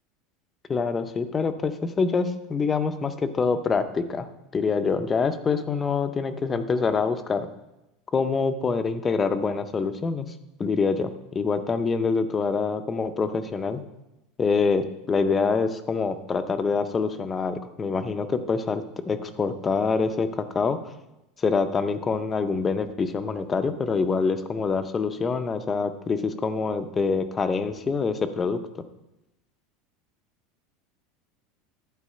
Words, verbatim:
Claro, sí, pero pues eso ya es, digamos, más que todo práctica, diría yo. Ya después uno tiene que empezar a buscar cómo poder integrar buenas soluciones, diría yo. Igual también desde tu área como profesional, eh, la idea es como tratar de dar solución a algo. Me imagino que pues al t- exportar ese cacao será también con algún beneficio monetario, pero igual es como dar solución a esa crisis como de carencia de ese producto.